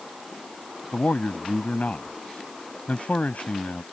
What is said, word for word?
The warriors, believe it or not, and flourishing now.